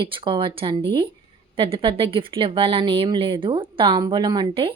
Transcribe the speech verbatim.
ఇచ్చుకోవచ్చండి. పెద్ద పెద్ద గిఫ్ట్లు ఇవ్వాలని ఏం లేదు. తాంబూలం అంటే